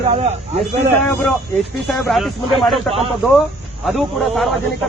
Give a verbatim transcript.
S P ಸಾಹೇಬರು S P ಸಾಹೇಬ್ರು office ಮುಂದೆ ಮಾಡಿರ್ತಕ್ಕಂಥದ್ದು ಅದು ಕೂಡ ಸಾರ್ವಜನಿಕ